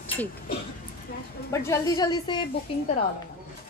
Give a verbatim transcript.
ठीक, बट जल्दी जल्दी से बुकिंग करा देना।